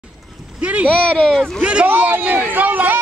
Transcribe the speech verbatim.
Get him! There it is! Get him! Go, Lightning! Go, Lightning!